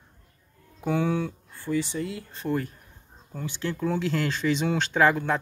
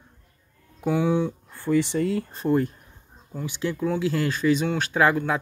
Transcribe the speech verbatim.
Com... Foi isso aí? Foi. Com o esquema que o long range fez um estrago na